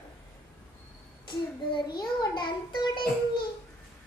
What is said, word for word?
ചെറിയ ഉടാൻ തുടങ്ങി.